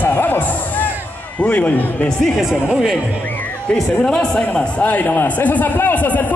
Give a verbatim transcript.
Vamos. Uy, uy, vestígese, muy bien. ¿Qué dice? Una más, ahí nomás, ahí nomás. Esos aplausos del